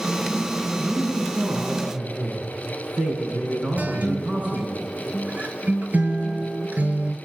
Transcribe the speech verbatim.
think it may not be possible.